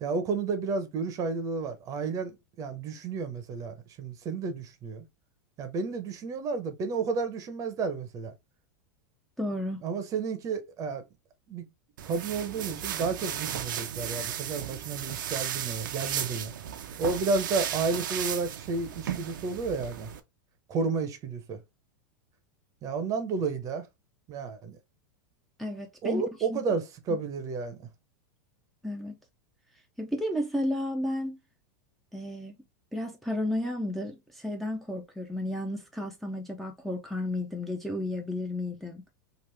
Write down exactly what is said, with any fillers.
Ya o konuda biraz görüş ayrılığı var. Ailen yani düşünüyor mesela. Şimdi seni de düşünüyor. Ya beni de düşünüyorlar da beni o kadar düşünmezler mesela. Doğru. Ama seninki e, bir kadın olduğun için daha çok düşünecekler ya. Bu sefer başına bir iş geldi mi, gelmedi mi? O biraz da ailesel olarak şey içgüdüsü oluyor yani. Koruma içgüdüsü. Ya ondan dolayı da yani Evet, benim o, o için. kadar sıkabilir yani. Evet. Ya bir de mesela ben e, biraz paranoyamdır. Şeyden korkuyorum. Hani yalnız kalsam acaba korkar mıydım? Gece uyuyabilir miydim?